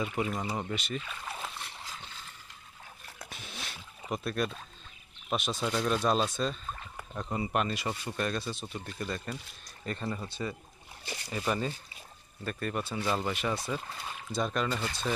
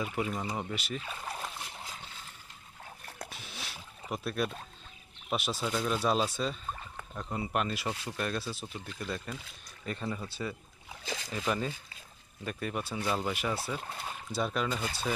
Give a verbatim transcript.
তার পরিমাণও বেশি। প্রত্যেকের পাঁচটা ছয়টা করে জাল আছে। এখন পানি সব শুকিয়ে গেছে, চতুর্দিকে দেখেন এখানে হচ্ছে এই পানি দেখতেই পাচ্ছেন, জাল বাইসা আছে, যার কারণে হচ্ছে